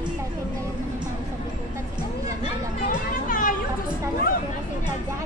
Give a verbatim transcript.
Typing na yung mga tao sa bukutan. Sinabi lang nila na ano, papunta na si Teresita dyan.